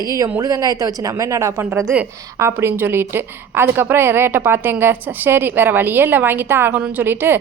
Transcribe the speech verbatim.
ஐயோ முழு வெங்காயத்தை வச்சு நம்ம என்னடா பண்ணுறது அப்படின்னு சொல்லிட்டு அதுக்கப்புறம் ரேட்டை பார்த்தேங்க. சரி வேறு வழியே இல்லை வாங்கித்தான் ஆகணும்னு சொல்லிட்டு